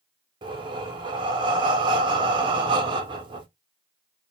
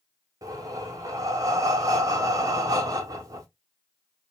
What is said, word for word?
(no speech)